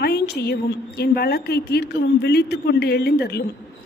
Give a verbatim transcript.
மாயம் செய்யவும் என் வழக்கை தீர்க்கவும் விழித்து கொண்டு எழுந்தருளும்.